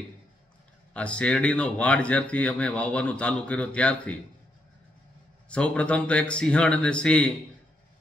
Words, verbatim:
આ શેરડીનો વાડ જ્યારથી અમે વાવવાનું ચાલુ કર્યો ત્યારથી સૌ પ્રથમ તો એક સિંહણ અને સિંહ